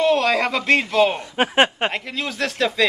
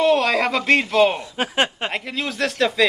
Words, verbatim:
Oh, I have a bead ball. I can use this to fish.